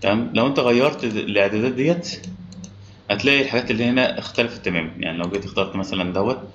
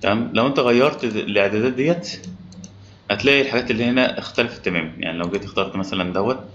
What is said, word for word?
تمام. لو انت غيرت الاعدادات ديت هتلاقي الحاجات اللي هنا اختلفت تماما. يعني لو جيت اخترت مثلا دوت